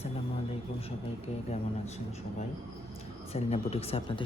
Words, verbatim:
আসসালামু আলাইকুম সবাইকে, কেমন আছেন সবাই? সেলিনা বুটিক্সে আপনাদের